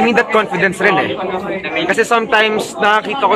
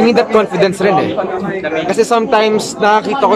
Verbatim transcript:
I mean that confidence rin eh. Kasi sometimes nakakita ko